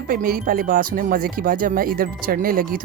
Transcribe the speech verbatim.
मेरी पहले बात सुने, मज़े की बात, जब मैं इधर चढ़ने लगी